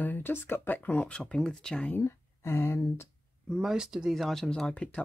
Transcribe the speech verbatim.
I just got back from op shopping with Jane, and most of these items I picked up